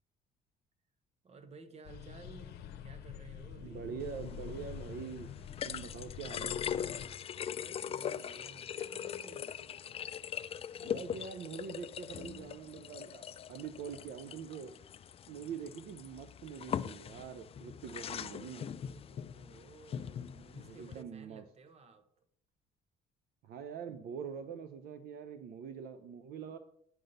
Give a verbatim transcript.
और भाई क्या हालचाल? क्या कर रहे हो अभी? बढ़िया बढ़िया भाई। तुम बताओ क्या हाल है तुम्हारा। बस मैं भी बढ़िया हूँ। क्या कर रहे थे यार? बस यार मूवी देख के फ्री हुआ हूँ बस अब अभी कॉल किया हूँ तुमको। मूवी देखी थी, मस्त मूवी है यार, ऋतिक रोशन की मूवी। ओहो, किसके बड़े एकदम फैन लगते हो मस्त। आप? हाँ यार, बोर हो रहा था, मैं सोचा कि यार एक मूवी चला मूवी लगा